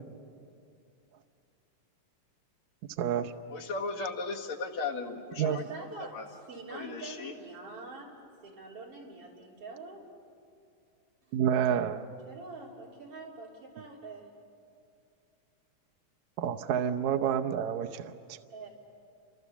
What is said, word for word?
مشتاق جان داداش صدا کرده بود مشابه سینا نمیاد سینالو نمیاد اینجا نه چرا با کی هر با کی قهره آخرین بار با هم دعوا کردیم